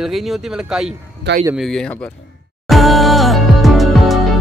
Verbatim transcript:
गई नहीं होती, मतलब काई काई जमी हुई है यहाँ पर।